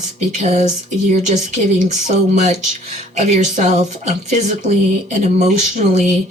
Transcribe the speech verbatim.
because you're just giving so much of yourself um, physically and emotionally